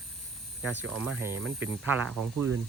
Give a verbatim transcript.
อย่าสิออกมาให้มันเป็นภาระของผู้อื่น